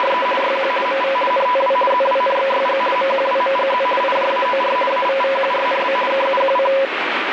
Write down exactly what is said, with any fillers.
(no speech)